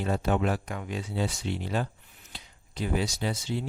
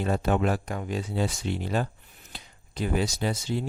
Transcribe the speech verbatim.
latar belakang Vias Nasri ni lah. Okey, Vias Nasri ni